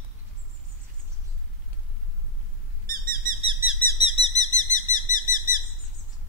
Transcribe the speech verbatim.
(no speech)